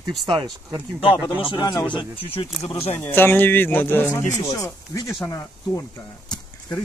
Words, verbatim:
Ты вставишь картинку. Да, потому что реально уже чуть-чуть изображение. Там не видно, вот, да. Смотри, еще, видишь, она тонкая.